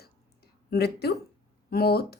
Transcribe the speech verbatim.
मृत्यू, मौत,